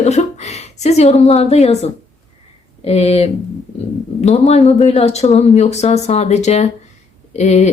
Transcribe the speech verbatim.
Siz yorumlarda yazın. Ee, normal mi böyle açılım, yoksa sadece e,